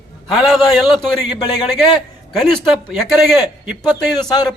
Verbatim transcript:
ಹಾಳಾದ ಎಲ್ಲ ತೊಗರಿ ಬೆಳೆಗಳಿಗೆ ಕನಿಷ್ಠ ಎಕರೆಗೆ ಇಪ್ಪತ್ತೈದು ಸಾವಿರ